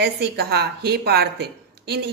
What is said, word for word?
ऐसे कहा, हे पार्थ, इन